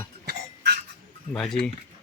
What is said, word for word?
भाजी